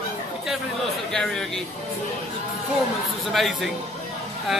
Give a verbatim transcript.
It definitely looks like karaoke. The performance was amazing. Uh,